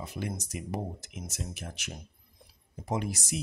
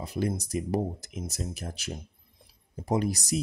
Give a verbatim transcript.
of Linstead boat in Saint Catherine. The police